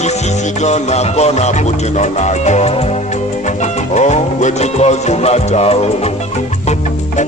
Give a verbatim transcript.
If you gonna gonna put it on a go. Oh, wait, because you matter.